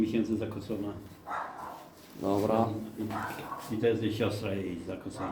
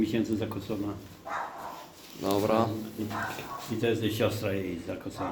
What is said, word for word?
miesięcy zakłócona. Dobra. I, i to jest siostra jej zakłócona.